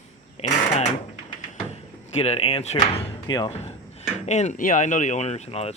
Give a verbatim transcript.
anytime, get an answer, you know. And, yeah, I know the owners and all that